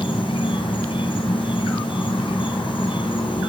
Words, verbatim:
(no speech)